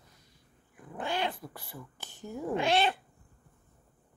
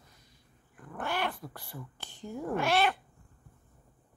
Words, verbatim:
Those look so cute.